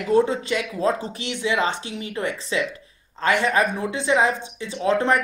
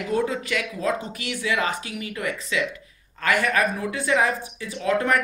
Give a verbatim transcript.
go to check what cookies they're asking me to accept, I have I've noticed that I've it's automatically